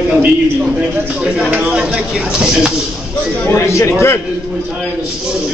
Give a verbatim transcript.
Of the evening. Thank you for sticking around and for supporting the time and